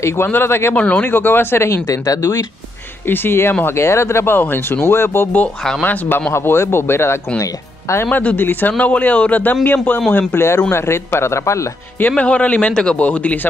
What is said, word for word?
Y cuando lo ataquemos, lo único que va a hacer es intentar de huir. Y si llegamos a quedar atrapados en su nube de polvo, jamás vamos a poder volver a dar con ella. Además de utilizar una boleadora, también podemos emplear una red para atraparla. Y el mejor alimento que puedes utilizar